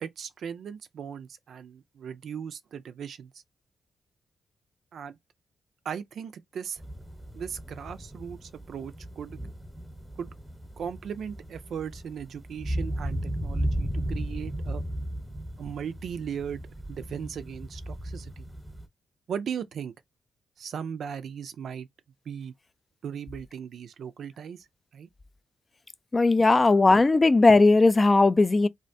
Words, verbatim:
It strengthens bonds and reduce the divisions. And I think this this grassroots approach could could complement efforts in education and technology to create a, a multi-layered defense against toxicity. What do you think? Some barriers might be to rebuilding these local ties, right? Well, yeah, one big barrier is how busy.